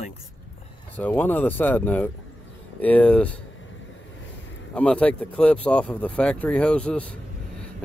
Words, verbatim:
length. So one other side note is I'm going to take the clips off of the factory hoses